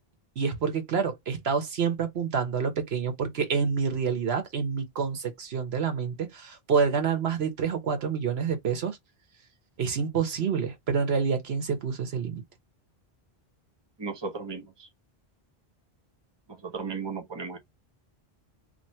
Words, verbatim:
Y es porque, claro, he estado siempre apuntando a lo pequeño porque en mi realidad, en mi concepción de la mente, poder ganar más de tres o cuatro millones de pesos es imposible. Pero en realidad, ¿quién se puso ese límite? Nosotros mismos, nosotros mismos nos ponemos